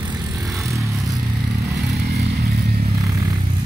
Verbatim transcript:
(no speech)